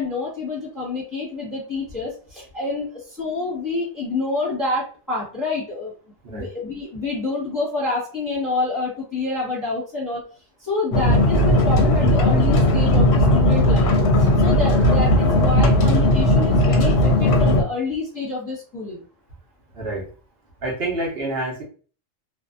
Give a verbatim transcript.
not able to communicate with the teachers, and so we ignore that part, right? Uh, we, Right. we we don't go for asking and all, uh, to clear our doubts and all. So that is the problem at the early stage of the student life. So that that is why communication is very effective from the early stage of the schooling. Right. I think like enhancing